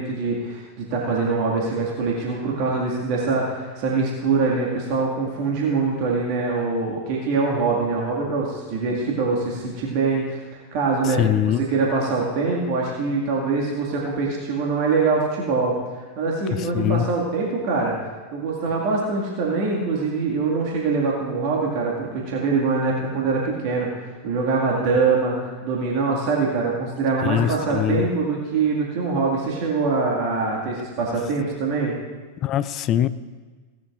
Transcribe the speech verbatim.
de estar tá fazendo um A B C mais coletivo por causa desse, dessa essa mistura ali. O pessoal confunde muito ali, né? O, o que, que é o hobby, né? O hobby é para você se divertir, para você se sentir bem. Caso, né, Sim. você queira passar o tempo, acho que talvez se você é competitivo não é legal o futebol. Mas assim, quando passar o tempo, cara, eu gostava bastante também. Inclusive, eu não cheguei a levar como hobby, cara, porque eu tinha vergonha na época quando era pequeno. Eu jogava dama, dominó, sabe, cara? Eu considerava mais passatempo do que, do que um hobby. Você chegou a, a ter esses passatempos também? Ah, sim.